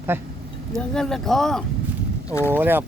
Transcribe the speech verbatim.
ไปเรื่องเงินเรื่องทองโอ้แล้ว